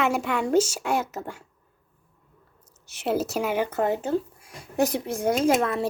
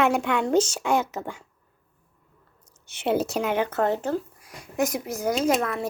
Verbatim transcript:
tane pembiş ayakkabı. Şöyle kenara koydum. Ve sürprizlere devam ediyorum.